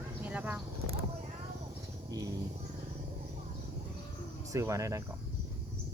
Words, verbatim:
มีแล้วบ้างอีซื้อไว้ได้ได้ก่อน